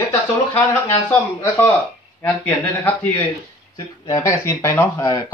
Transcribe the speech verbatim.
จัดส่งลูกค้านะครับงานซ่อมแล้วก็งานเปลี่ยนด้วยนะครับที่ซื้อแมกกาซีนไปเนาะ